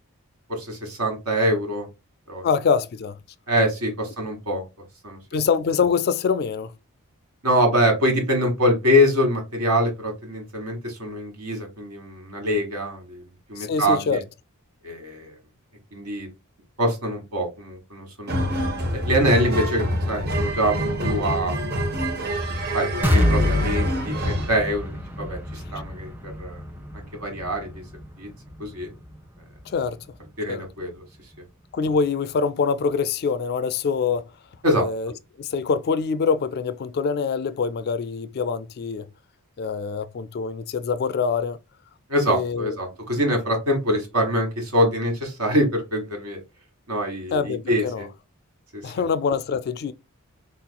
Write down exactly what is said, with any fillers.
Forse sessanta euro Ah, caspita. Eh sì, costano un po', costano sì. Pensavo pensavo costassero meno. No, beh, poi dipende un po' il peso, il materiale, però tendenzialmente sono in ghisa, quindi una lega di più Sì, sì, metalli, certo. ehm, e quindi costano un po' comunque, non sono e gli anelli invece sai, sono già più a sai, li trovi a venti, trenta euro dici: "Vabbè, ci sta magari per anche variare dei servizi così." Ehm, Certo, partirei da certo. quello, sì, sì. Quindi vuoi vuoi fare un po' una progressione, no, adesso, ehm, Esatto. s sei corpo libero, poi prendi appunto le anelle, poi magari più avanti, ehm, appunto inizi a zavorrare. Esatto, Ehm esatto. Così nel frattempo risparmio anche i soldi necessari per prendermi, no, Eh i beh, i perché pesi. no? Sì, È sì. una buona strategi